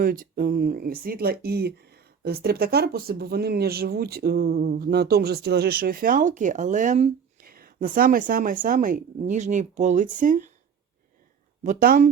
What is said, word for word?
світла і стрептокарпуси, бо вони в мене живуть на тому ж стелажі, що і фіалки, але на самій-самій-самій нижній полиці, бо там